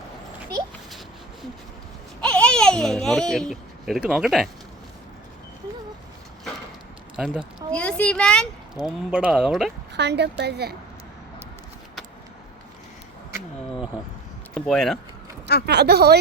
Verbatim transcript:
എടുക്ക് നോക്കട്ടെ. എന്താ ഒമ്പടാ അവിടെ പോയനാ.